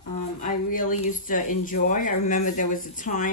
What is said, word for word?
um, I really used to enjoy. I remember there was a time